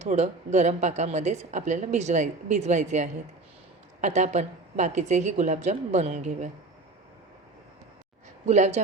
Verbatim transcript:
थोडं गरम पाकामध्येच आपल्याला भिजवाय भिजवायचे आहेत. आता आपण बाकीचेही गुलाबजाम बनवून घेऊया. गुलाबजाम